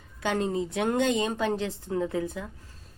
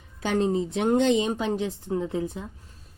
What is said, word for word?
కానీ నిజంగా ఏం పని చేస్తుందో తెలుసా?